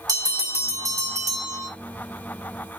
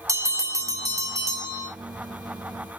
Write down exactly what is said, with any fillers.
(no speech)